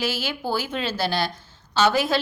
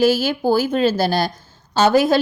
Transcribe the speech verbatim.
லேயே போய் விழுந்தன. அவைகள்